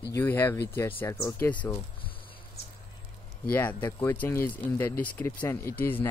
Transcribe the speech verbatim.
you have with yourself. Okay, so yeah, the coaching is in the description. It is